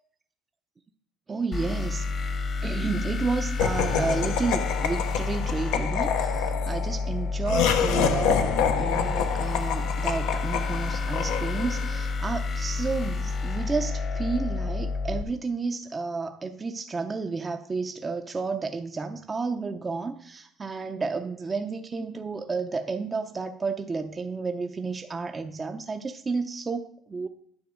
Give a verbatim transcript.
Oh, yes. It was a, a little victory treat, you know. I just enjoyed a lot, like um, that Mugnos ice creams. Uh, so we just feel like everything is, uh, every struggle we have faced uh, throughout the exams, all were gone. And um, when we came to uh, the end of that particular thing, when we finish our exams, I just feel so cool